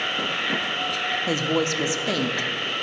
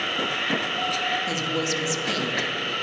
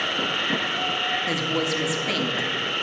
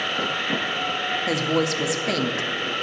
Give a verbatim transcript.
His voice was faint.